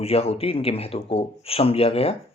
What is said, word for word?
पूजा होती, इनके महत्व को समझा गया।